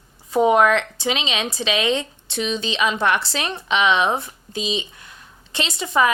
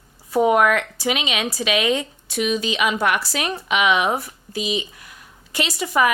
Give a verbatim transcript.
for tuning in today to the unboxing of the Case to five